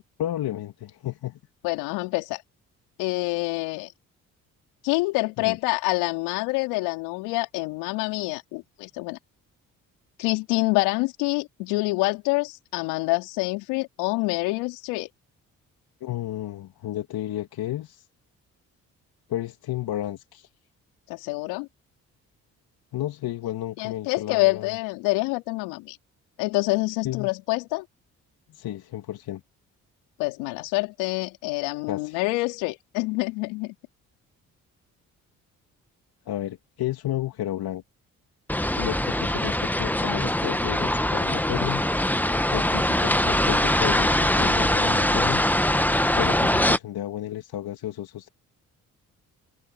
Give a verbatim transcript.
Probablemente. Bueno, vamos a empezar. Eh, ¿quién Mm, interpreta a la madre de la novia en Mamma Mía? Uh, esta es buena. Christine Baranski, Julie Walters, Amanda Seyfried o Meryl Streep. mm, yo te diría que es Christine Baranski. ¿Estás seguro? No sé, igual nunca me Tienes, he visto tienes que ver, la... deberías verte Mamma Mía. Entonces, ¿esa es tu Sí, respuesta? sí, cien por ciento. Pues mala suerte, era Casi. Meryl Streep. A ver, ¿qué es un agujero blanco? Respuesta A, un agujero. B, un agujero negro. C, una concentración de agua en el estado gaseoso sostenido.